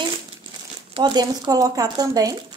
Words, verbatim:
podemos colocar também